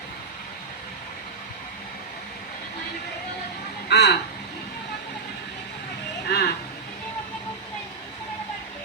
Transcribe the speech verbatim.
ఆ